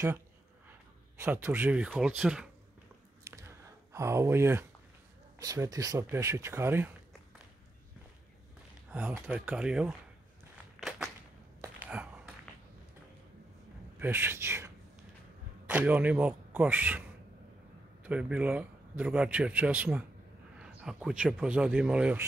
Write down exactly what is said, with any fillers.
Sad tu živi Holcer. A ovo je Svetislav Pešić Kari. Evo, to je Karijevo. Evo. Pešić. Tu je on imao koš. To je bila drugačija česma. A kuća pozad imala još